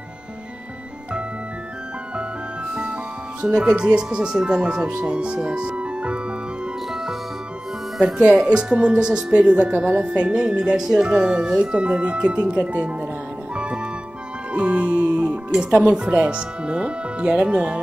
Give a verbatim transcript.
Són aquells dies que se senten les ausències. Perquè és com un desespero d'acabar la feina i mirar-s'hi alrededor i com de dir què tinc que atendre ara. I, i està molt fresc, no? I ara no, ara